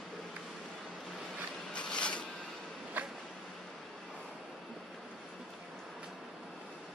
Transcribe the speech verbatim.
(no speech)